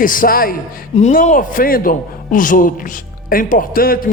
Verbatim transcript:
que sai, não ofendam os outros. É importante